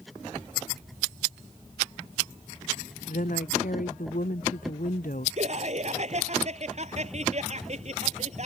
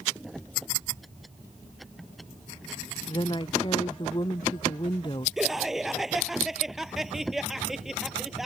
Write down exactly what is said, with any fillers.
Then I carried the woman to the window.